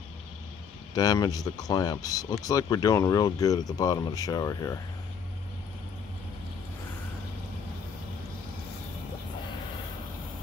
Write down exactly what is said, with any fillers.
damage the clamps. Looks like we're doing real good at the bottom of the shower here.